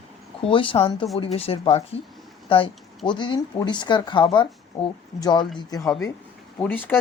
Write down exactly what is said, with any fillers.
খুবই শান্ত পরিবেশের পাখি, তাই প্রতিদিন পরিষ্কার খাবার ও জল দিতে হবে। পরিষ্কার